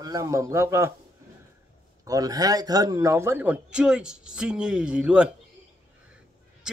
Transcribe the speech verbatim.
là mầm gốc đâu. Còn hai thân nó vẫn còn chưa xi nhì gì luôn.